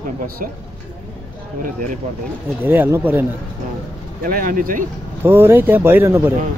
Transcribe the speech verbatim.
बस्छ धेरै पर्दैन धेरै हाल्नु परेन यसलाई अनि चाहिँ थोरै त्यहाँ भइरहनु पर्यो